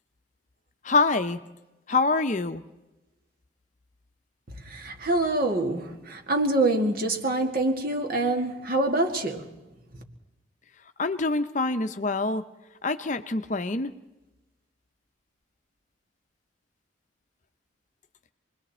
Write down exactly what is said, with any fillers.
Hi, how are you? Hello, I'm doing just fine, thank you. And how about you? I'm doing fine as well. I can't complain.